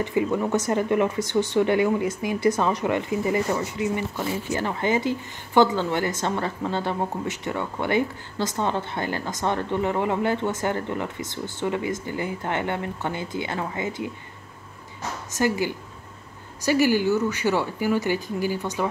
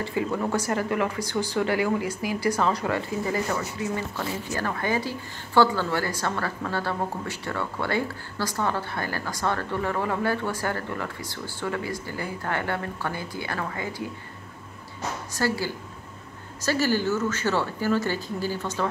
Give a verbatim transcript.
في البنوك سعر الدولار في السوق السوداء ليوم الاثنين تسعة عشر ألفين وثلاثة وعشرين من قناتي أنا وحياتي. فضلا وليس أمر أتمنى دعمكم باشتراك ولايك. نستعرض حالا أسعار الدولار والعملات وسعر الدولار في السوق السوداء بإذن الله تعالى من قناتي أنا وحياتي. سجل سجل اليورو شراء اثنين وثلاثين جنيه فاصلة